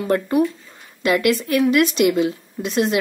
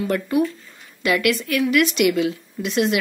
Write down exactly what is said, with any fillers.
number two, that is in this table. This is the